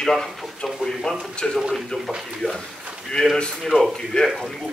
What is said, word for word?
이러한 합법정보임은 국제적으로 인정받기 위한 유엔의 승인을 얻기 위해 건국